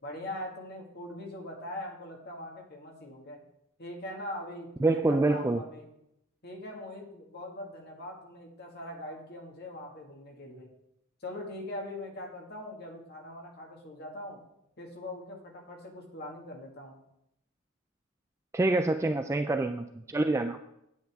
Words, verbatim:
बढ़िया है, तुमने फूड भी जो बताया हमको लगता है वहाँ के फेमस ही होंगे। ठीक है ना, अभी बिल्कुल चलता हूँ बिल्कुल। अभी। ठीक है मोहित, बहुत बहुत धन्यवाद, तुमने इतना सारा गाइड किया मुझे वहाँ पे घूमने के लिए। चलो ठीक है, अभी मैं क्या करता हूँ कि अभी खाना वाना खा के सो जाता हूँ, फिर सुबह उठ के फटाफट से कुछ प्लानिंग कर लेता हूँ। ठीक है सचिन, ऐसे ही कर लेना, तुम चले जाना।